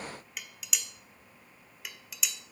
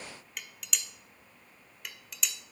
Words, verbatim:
(no speech)